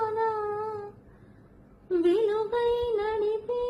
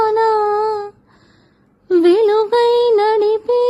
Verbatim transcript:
వెలుగై నడిపే